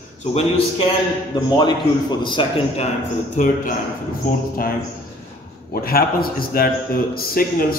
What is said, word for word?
So when you scan the molecule for the second time, for the third time, for the fourth time, what happens is that the signals